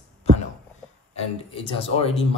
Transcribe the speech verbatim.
panel, and it has already